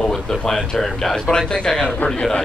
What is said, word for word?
with the planetarium guys, but I think I got a pretty good idea.